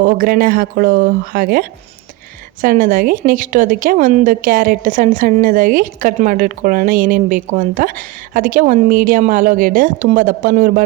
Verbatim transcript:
ಒಗ್ಗರಣೆ ಹಾಕೊಳ್ಳೋ ಹಾಗೆ ಸಣ್ಣದಾಗಿ. ನೆಕ್ಸ್ಟು ಅದಕ್ಕೆ ಒಂದು ಕ್ಯಾರೆಟ್ ಸಣ್ಣ ಸಣ್ಣದಾಗಿ ಕಟ್ ಮಾಡಿಟ್ಕೊಳ್ಳೋಣ ಏನೇನು ಬೇಕು ಅಂತ. ಅದಕ್ಕೆ ಒಂದು ಮೀಡಿಯಮ್ ಆಲೂಗೆಡ್ಡೆ, ತುಂಬ ದಪ್ಪನೂ ಇರಬಾರ್ದು